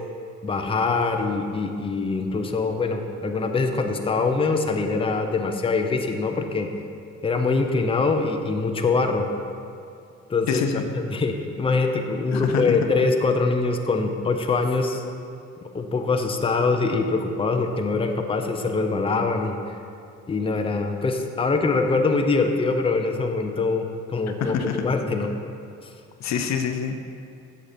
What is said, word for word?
bajar y, y- y incluso, bueno, algunas veces cuando estaba húmedo salir era demasiado difícil, ¿no? Porque era muy inclinado y, y mucho barro. ¿Qué es Entonces, eso? imagínate, imagínate un grupo de tres, cuatro niños con ocho años, un poco asustados y, y preocupados de que no eran capaces, se resbalaban y, y no era, pues ahora que lo recuerdo muy divertido, pero en ese momento como, como preocupante, ¿no? Sí, sí, sí, sí.